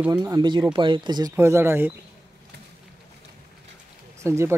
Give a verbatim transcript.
पण आंब्याची रोपं आहेत, तसेच फळझाड आहेत. संजय